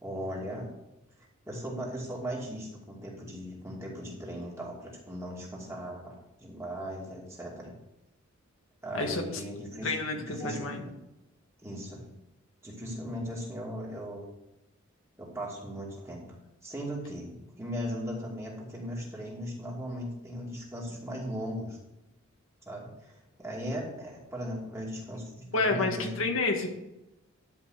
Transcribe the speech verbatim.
Olha, eu sou, ba- eu sou baixista com tempo de, com tempo de treino e tal, pra tipo, não descansar demais, etcétera. Aí só Aí, treina, né, difícil, de cansar difícil, demais. isso. Dificilmente assim eu, eu, eu passo muito tempo. Sendo que o que me ajuda também é porque meus treinos normalmente têm os descansos mais longos, sabe? Aí é, é, por exemplo, meus descansos de Ué, mas que treino, treino é esse?